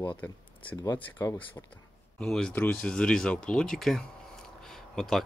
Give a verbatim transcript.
Ці два цікавих сорти. Ну ось, друзі, зрізав плодики. Отак